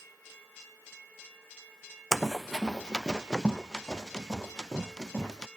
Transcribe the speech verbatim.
(no speech)